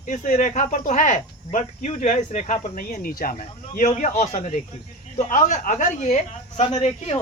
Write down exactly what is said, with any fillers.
इस रेखा पर तो है, बट Q जो है इस रेखा पर नहीं है, नीचा में। ये हो गया असमरेखी। तो अगर अगर ये समरेखी हो